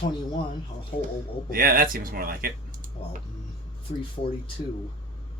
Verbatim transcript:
twenty-one, a whole open. Yeah, that seems more like it. Well, three forty-two.